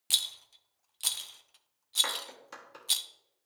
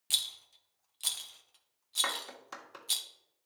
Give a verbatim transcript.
(no speech)